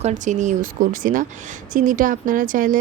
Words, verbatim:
আর চিনি ইউজ করছি না। চিনিটা আপনারা চাইলে